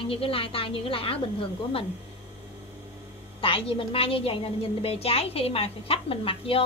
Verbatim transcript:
như cái lai tay, như cái lai áo bình thường của mình. Tại vì mình may như vậy là nhìn bề trái, khi mà khách mình mặc vô